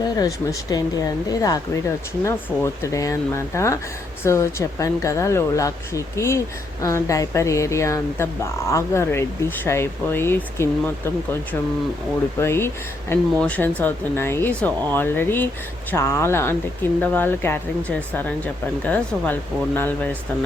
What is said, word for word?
రోజు మిస్ట్ ఏంటి అంటే రాఘవేడ్ వచ్చిన ఫోర్త్ డే అనమాట. సో చెప్పాను కదా లోలాక్షికి డైపర్ ఏరియా అంతా బాగా రెడ్డిష్ అయిపోయి స్కిన్ మొత్తం కొంచెం ఊడిపోయి అండ్ మోషన్స్ అవుతున్నాయి. సో ఆల్రెడీ చాలా అంటే కింద వాళ్ళు క్యాటరింగ్ చేస్తారని చెప్పాను కదా, సో వాళ్ళు పూర్ణాలు వేస్తున్నారు.